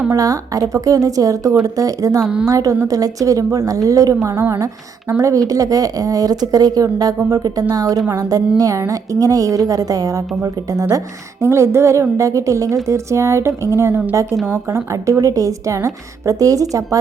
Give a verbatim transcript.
നമ്മൾ ആ അരപ്പൊക്കെ ഒന്ന് ചേർത്ത് കൊടുത്ത് ഇത് നന്നായിട്ടൊന്ന് തിളച്ച് വരുമ്പോൾ നല്ലൊരു മണമാണ്. നമ്മളെ വീട്ടിലൊക്കെ ഇറച്ചിക്കറിയൊക്കെ ഉണ്ടാക്കുമ്പോൾ കിട്ടുന്ന ആ ഒരു മണം തന്നെയാണ് ഇങ്ങനെ ഈ ഒരു കറി തയ്യാറാക്കുമ്പോൾ കിട്ടുന്നത്. നിങ്ങൾ ഇതുവരെ ഉണ്ടാക്കിയിട്ടില്ലെങ്കിൽ തീർച്ചയായിട്ടും ഇങ്ങനെ ഒന്ന് ഉണ്ടാക്കി നോക്കണം. അടിപൊളി ടേസ്റ്റാണ്. പ്രത്യേകിച്ച് ചപ്പാത്തി